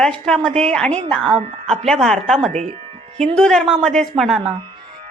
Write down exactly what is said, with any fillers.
महाराष्ट्रामध्ये आणि आपल्या भारतामध्ये हिंदू धर्मामध्येच म्हणा ना